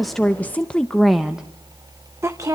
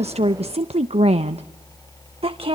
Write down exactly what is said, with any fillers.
The story was simply grand. That cat